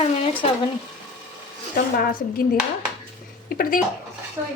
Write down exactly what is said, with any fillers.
minutes అవ్వని మొత్తం బాగా సుగ్గింది కదా ఇప్పుడు దీన్ని